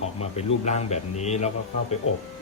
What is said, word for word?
ออกมาเป็นรูปร่างแบบนี้แล้วก็เข้าไปอบ